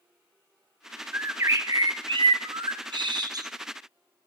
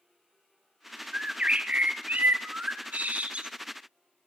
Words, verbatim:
(no speech)